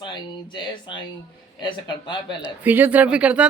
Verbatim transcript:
साईं जय साईं ऐसे करता है पहले, फिजियोथेरेपी करता